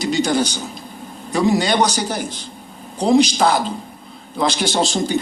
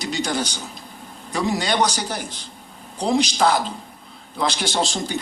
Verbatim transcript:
tipo de intervenção. Eu me nego a aceitar isso. Como Estado, eu acho que esse assunto tem